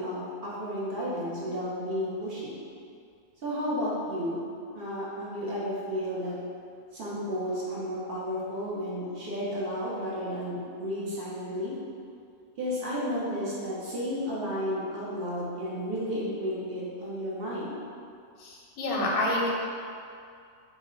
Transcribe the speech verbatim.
of offering guidance without being pushy. So, how about you? Uh, have you ever feel that some quotes are more powerful when shared aloud rather than read silently? Because I noticed that saying a line out loud can really imprint it on your mind. Yeah, I